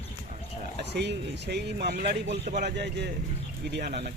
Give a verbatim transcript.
আচ্ছা, সেই সেই মামলারই বলতে পারা যায় যে ইডি আনা নাকি?